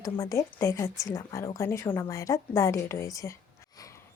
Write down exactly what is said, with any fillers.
তোমাদের দেখাচ্ছিলাম। আর ওখানে সোনা মায়েরা দাঁড়িয়ে রয়েছে।